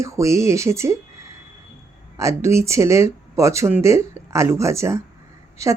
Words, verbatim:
হয়েই এসেছে। আর দুই ছেলের পছন্দের আলু ভাজা,